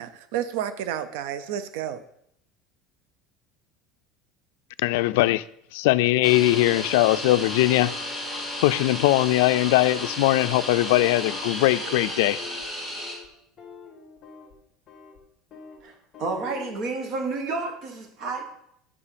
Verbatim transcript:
Let's rock it out, guys. Let's go. Good morning, everybody. Sunny and eighty here in Charlottesville, Virginia. Pushing and pulling the iron diet this morning. Hope everybody has a great, great day. All righty, greetings from New York. This is Pat.